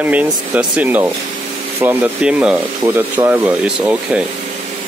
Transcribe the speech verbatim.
That means the signal from the dimmer to the driver is okay.